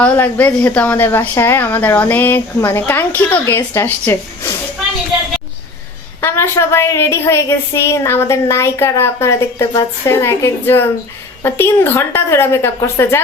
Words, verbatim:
ভালো লাগবে যেহেতু আমাদের বাসায় আমাদের অনেক মানে কাঙ্ক্ষিত গেস্ট আসছে। আমরা সবাই রেডি হয়ে গেছি, আমাদের নায়িকারা আপনারা দেখতে পাচ্ছেন এক একজন তিন ঘন্টা ধরে মেকআপ করছে।